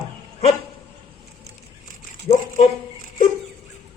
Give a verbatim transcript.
ฮัดยกอกอึ๊บ